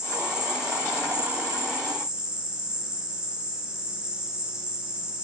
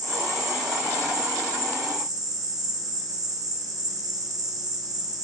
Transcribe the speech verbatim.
(no speech)